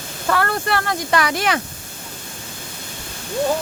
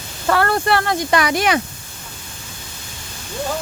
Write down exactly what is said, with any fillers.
草绿色那是大的啊。